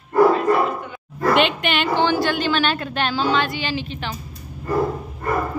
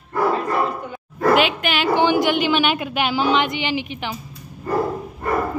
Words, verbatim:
देखते हैं कौन जल्दी मना करता है, मम्मा जी या निकिता।